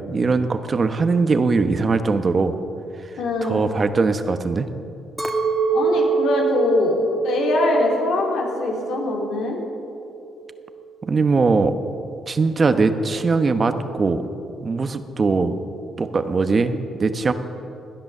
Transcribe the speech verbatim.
이런 걱정을 하는 게 오히려 이상할 정도로 음. 더 발전했을 것 같은데? 아니 그래도 에이아이를 사랑할 수 있어 너는? 아니 뭐 진짜 내 취향에 맞고 모습도 똑같 뭐지? 내 취향